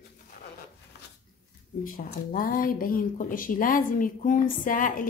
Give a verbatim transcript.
ان شاء الله يبين كل اشي. لازم يكون سائل